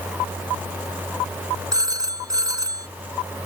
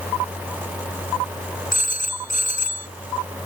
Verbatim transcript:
(no speech)